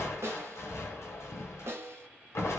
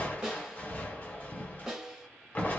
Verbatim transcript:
(no speech)